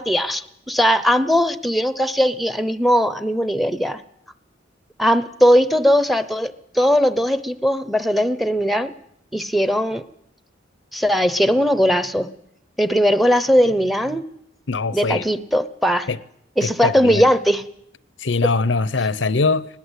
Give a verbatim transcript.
partidazo. O sea, ambos estuvieron casi al, al mismo, al mismo nivel ya. Am- toditos dos, o sea, to- todos los dos equipos, Barcelona e Inter Milán, hicieron, o sea, hicieron unos golazos. El primer golazo del Milán, No, de fue taquito, pa. Eso fue hasta espectacular. humillante. Sí, no, no, o sea, salió.